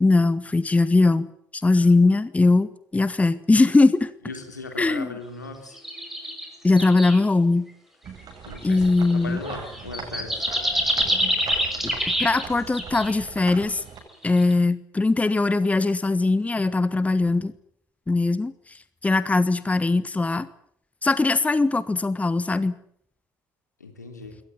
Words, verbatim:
Não, fui de avião, sozinha, eu e a Fé. Isso, você já trabalhava de home office? Já trabalhava home. Aí você ficou E trabalhando lá, ou era férias? pra Porto eu tava de férias. É, pro interior eu viajei sozinha, aí eu tava trabalhando mesmo. Fiquei na casa de parentes lá. Só queria sair um pouco de São Paulo, sabe? Entendi.